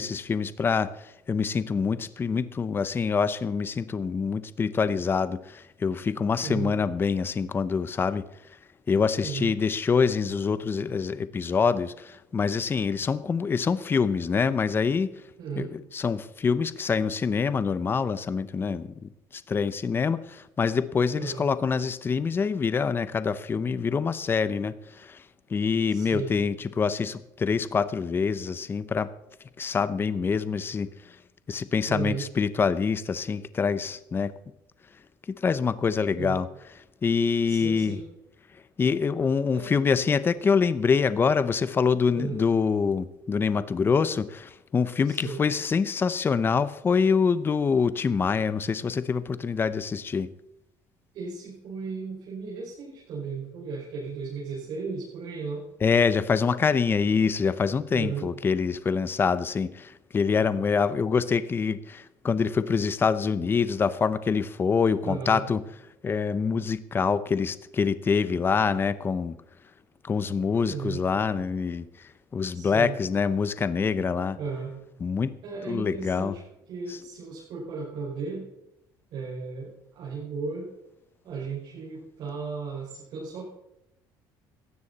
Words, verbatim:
esses filmes para... Eu me sinto muito, muito, assim, eu acho que eu me sinto muito espiritualizado. Eu fico uma semana bem, assim, quando, sabe? Eu assisti The Chosen, os outros episódios, mas, assim, eles são, como, eles são filmes, né? Mas aí, uhum. são filmes que saem no cinema, normal, lançamento, né? Estreia em cinema, mas depois eles colocam nas streams e aí vira, né? Cada filme vira uma série, né? E, Sim. meu, tem, tipo, eu assisto três, quatro vezes, assim, para fixar bem mesmo esse... esse pensamento uhum. espiritualista, assim, que traz, né, que traz uma coisa legal. E, e um, um filme, assim, até que eu lembrei agora, você falou do, do, do Ney Matogrosso, um filme que foi sensacional foi o do Tim Maia, não sei se você teve a oportunidade de assistir. Esse foi um filme recente também, foi? Acho que é de dois mil e dezesseis, por aí, não? É, já faz uma carinha, isso, já faz um tempo uhum. que ele foi lançado, assim... que ele era, eu gostei que quando ele foi para os Estados Unidos, da forma que ele foi, o contato é, musical que ele, que ele teve lá, né, com, com os músicos uhum. lá, né, e os blacks, né, música negra lá, uhum. muito é, legal. Que se você for parar para ver, é, a rigor, a gente está citando só